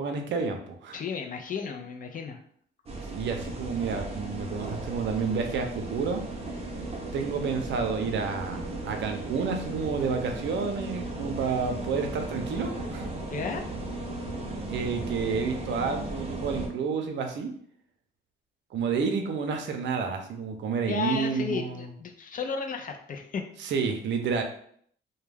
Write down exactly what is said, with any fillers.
jóvenes que habían, pues. Sí, me imagino, me imagino. Y así como, mira, como me preguntaste como también viajes a futuro, tengo pensado ir a, a Cancún así como de vacaciones, como para poder estar tranquilo. ¿Ya? Eh, que he visto algo tipo all inclusive así, como de ir y como no hacer nada, así como comer ahí Ya, sí, mismo. d- d- solo relajarte. Sí, literal.